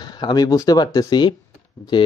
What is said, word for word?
আমি বুঝতে পারতেছি যে